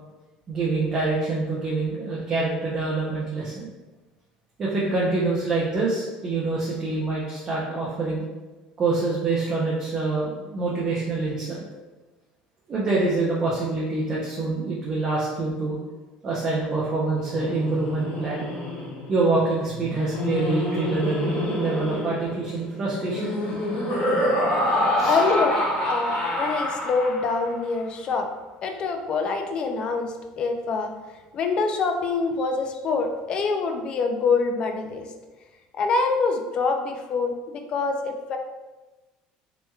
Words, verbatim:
giving direction to giving a character development lesson. If it continues like this, the university might start offering courses based on its uh, motivational itself. There is a possibility that soon it will ask you to assign a performance uh, improvement plan. Your walking speed has clearly triggered a new level of artificial frustration. Earlier, uh, when I slowed down near a shop, it uh, politely announced if uh, window shopping was a sport, you would be a gold medalist. And I almost dropped the phone because it felt